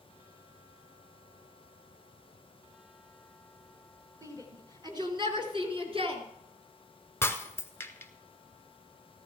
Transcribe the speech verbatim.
Leaving, and you'll never see me again.